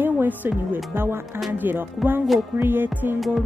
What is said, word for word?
weesonyiwe bbawa Angela kubanga okuryetinga